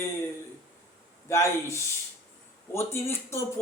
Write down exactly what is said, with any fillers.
guys অতিরিক্ত